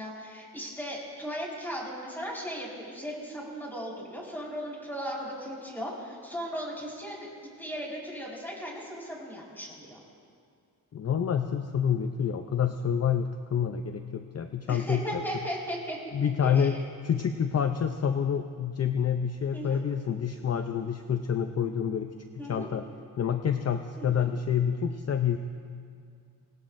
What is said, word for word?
İşte tuvalet kağıdını mesela şey yapıyor, üzerini sabunla dolduruyor, sonra onu mikrodalgada kurutuyor, sonra onu kesiyor, gittiği yere götürüyor mesela, kendi sıvı sabun yapmış oluyor. Normal sıvı sabun götür ya, o kadar Survivor takılmana gerek yok ya. Bir çanta bir tane küçük bir parça sabunu cebine bir şeye koyabilirsin. Diş macunu, diş fırçanı koyduğun böyle küçük bir çanta. Ne makyaj çantası kadar bir şey, bütün kişiler bir